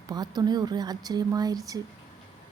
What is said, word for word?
பார்த்தோன்னே ஒரே ஆச்சரியமாயிருச்சு.